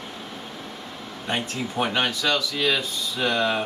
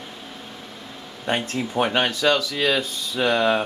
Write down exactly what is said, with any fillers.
nineteen point nine Celsius. Uh,